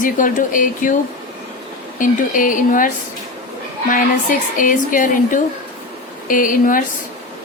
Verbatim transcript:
is equal to a cube into a inverse minus six a square into a inverse